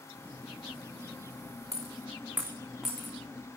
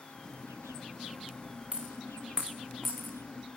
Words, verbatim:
(no speech)